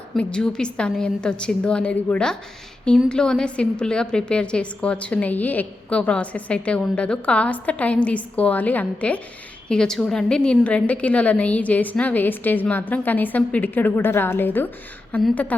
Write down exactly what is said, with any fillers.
మీకు చూపిస్తాను ఎంత వచ్చిందో అనేది కూడా. ఇంట్లోనే సింపుల్గా ప్రిపేర్ చేసుకోవచ్చు నెయ్యి, ఎక్కువ ప్రాసెస్ అయితే ఉండదు, కాస్త టైం తీసుకోవాలి అంతే. ఇక చూడండి, నేను రెండు కిలోల నెయ్యి చేసిన వేస్టేజ్ మాత్రం కనీసం పిడికెడు కూడా రాలేదు. అంత